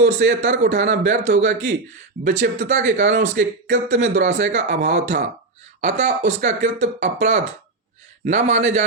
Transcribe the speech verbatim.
ओर से यह तर्क उठाना व्यर्थ होगा कि विक्षिप्तता के कारण उसके कृत्य में दुराशय का अभाव था, अतः उसका कृत्य अपराध न माने जाने